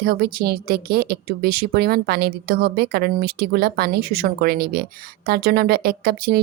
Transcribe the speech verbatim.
রাখতে হবে। চিনির থেকে একটু বেশি পরিমাণ পানি দিতে হবে, কারণ মিষ্টিগুলা পানি শোষণ করে নিবে। তার জন্য আমরা এক কাপ চিনি